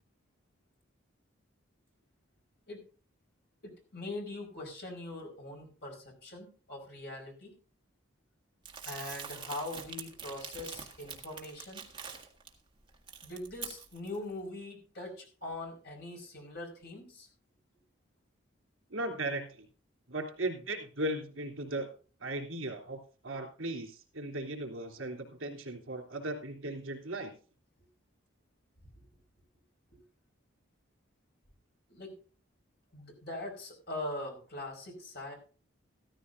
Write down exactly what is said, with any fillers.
It it made you question your own perception of reality and how we process information. Did this new movie touch on any similar themes? Not directly, but it did delve into the idea of our place in the universe and the potential for other intelligent life. Like th- that's a classic sci